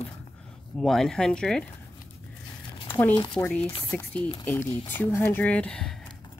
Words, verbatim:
one hundred, twenty, forty, sixty, eighty, two hundred,